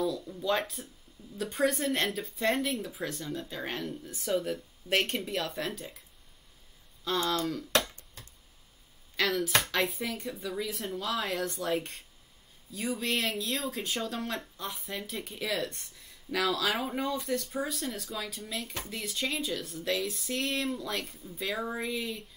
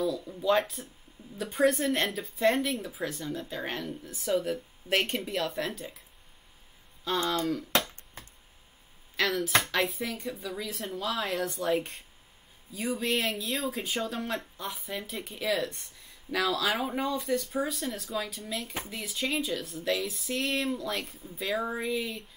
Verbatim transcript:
what the prison and defending the prison that they're in so that they can be authentic. Um, and I think the reason why is, like, you being you can show them what authentic is. Now, I don't know if this person is going to make these changes. They seem like very